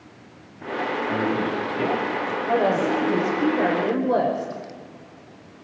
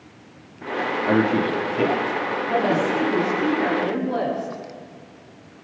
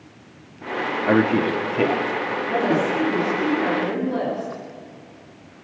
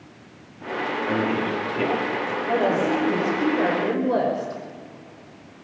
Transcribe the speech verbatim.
I repeat, hit. Let us see this two-button list.